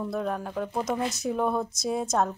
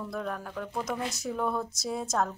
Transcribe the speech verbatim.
সুন্দর রান্না করে। প্রথমে ছিল হচ্ছে চাল